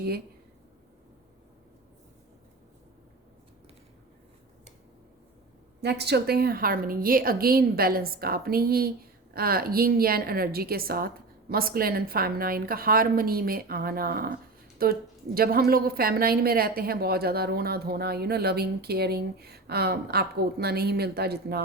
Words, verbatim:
છીએ। नेक्स्ट चलते हैं हार्मनी। ये अगेन बैलेंस का, अपनी ही यिंग यान एनर्जी के साथ मस्कुलिन एंड फेमिनाइन का हार्मनी में आना। तो जब हम लोग फेमिनाइन में रहते हैं बहुत ज़्यादा रोना धोना, यू नो लविंग केयरिंग आपको उतना नहीं मिलता जितना